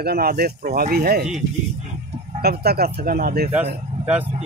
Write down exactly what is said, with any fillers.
स्थगन आदेश प्रभावी है जी जी जी। कब तक स्थगन आदेश? दस, दस